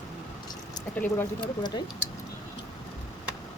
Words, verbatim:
একটা লেবুর রস দিতে হবে পুরোটাই।